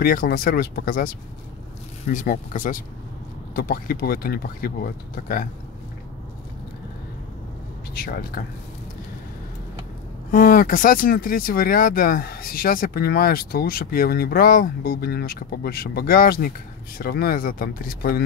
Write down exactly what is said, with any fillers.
приехал на сервис показать, не смог показать. То похрипывает, то не похрипывает. Такая печалька. Касательно третьего ряда, сейчас я понимаю, что лучше бы я его не брал, был бы немножко побольше багажник. Все равно я за там три с половиной